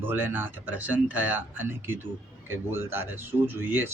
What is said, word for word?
ભોલેનાથ પ્રસન્ન થયા અને કીધું કે બોલ તારે શું જોઈએ છે?